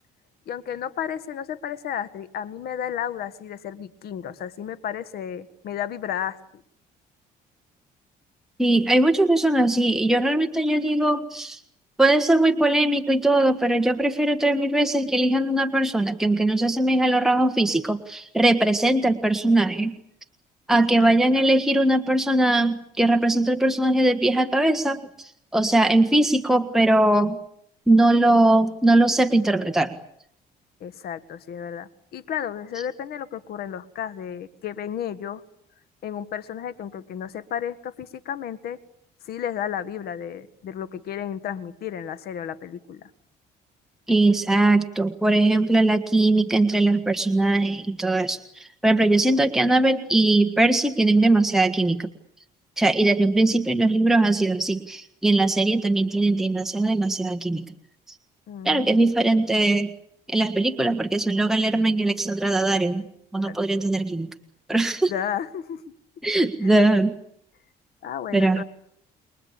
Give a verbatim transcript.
Y aunque no parece, no se parece a Astrid, a mí me da el aura así de ser vikinga, o sea, sí me parece, me da vibra a Astrid. Sí, hay muchos que son así, y yo realmente yo digo, puede ser muy polémico y todo, pero yo prefiero tres mil veces que elijan una persona que aunque no se asemeje a los rasgos físicos, represente al personaje, a que vayan a elegir una persona que represente el personaje de pies a cabeza, o sea, en físico, pero no lo, no lo sepa interpretar. Exacto, sí, es verdad. Y claro, eso depende de lo que ocurre en los casos, de que ven ellos en un personaje que aunque que no se parezca físicamente, sí les da la vibra de, de lo que quieren transmitir en la serie o la película. Exacto, por ejemplo, la química entre los personajes y todo eso. Por ejemplo, yo siento que Annabeth y Percy tienen demasiada química. O sea, y desde un principio en los libros ha sido así. Y en la serie también tienen demasiada, demasiada química. Claro que es Ujú, diferente en las películas porque son Logan Lerman y Alexandra Daddario. O no podrían tener química. Pero, Da. da- Ah, bueno, pero pero